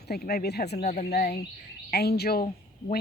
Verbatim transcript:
I think maybe it has another name, angel